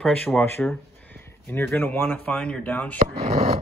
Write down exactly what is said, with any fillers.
pressure washer, and you're going to want to find your downstream